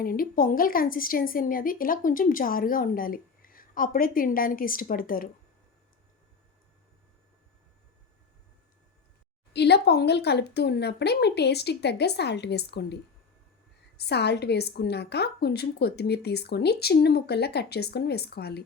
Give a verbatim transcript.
అండి పొంగల్ కన్సిస్టెన్సీ అనేది ఇలా కొంచెం జారుగా ఉండాలి. అప్పుడే తినడానికి ఇష్టపడతారు. ఇలా పొంగల్ కలుపుతూ ఉన్నప్పుడే మీ టేస్ట్‌కి తగ్గ సాల్ట్ వేసుకోండి. సాల్ట్ వేసుకున్నాక కొంచెం కొత్తిమీర తీసుకొని చిన్న ముక్కల్లా కట్ చేసుకొని వేసుకోవాలి.